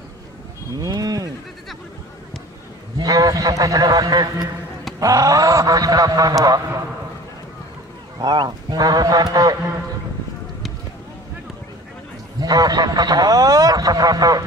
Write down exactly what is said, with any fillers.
हाँ